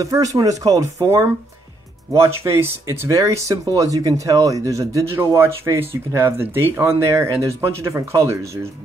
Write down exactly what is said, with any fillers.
The first one is called Form watch face. It's very simple, as you can tell. There's a digital watch face. You can have the date on there, and there's a bunch of different colors. There's